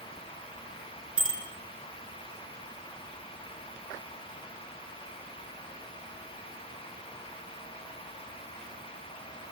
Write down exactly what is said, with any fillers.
(no speech)